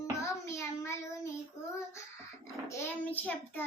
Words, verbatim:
మీ అమ్మలు నీకు ఏమి చెప్తారు?